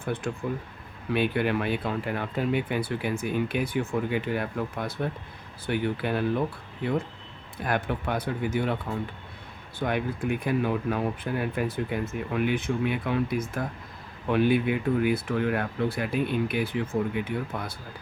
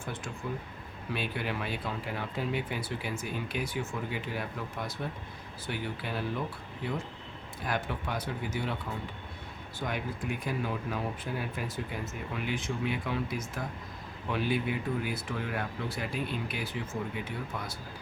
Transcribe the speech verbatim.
First of all, make your M I account, and after make, friends, you can see in case you forget your app lock password, so you can unlock your app lock password with your account. So I will click on note now option, and friends, you can see only show me account is the only way to restore your app lock setting in case you forget your password.